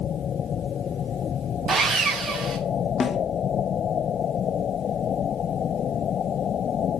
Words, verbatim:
(no speech)